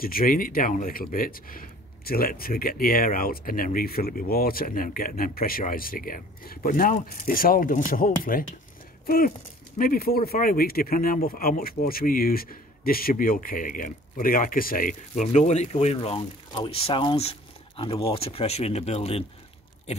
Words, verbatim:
to drain it down a little bit, to let to get the air out, and then refill it with water, and then get and then pressurize it again. But now it's all done, so hopefully for maybe four or five weeks, depending on how much water we use, this should be okay again. But like I say, we'll know when it's going wrong, how it sounds, and the water pressure in the building.